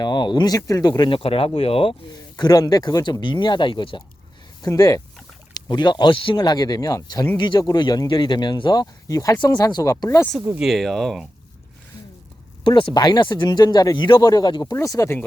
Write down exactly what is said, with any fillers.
음식들도 그런 역할을 하고요. 예. 그런데 그건 좀 미미하다 이거죠. 근데 우리가 어싱을 하게 되면 전기적으로 연결이 되면서 이 활성산소가 플러스 극이에요. 음. 플러스 마이너스 음전자를 잃어버려 가지고 플러스가 된 거예요.